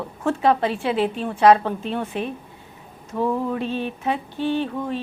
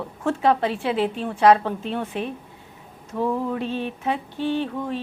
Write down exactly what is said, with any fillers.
खुद का परिचय देती हूँ चार पंक्तियों से। थोड़ी थकी हुई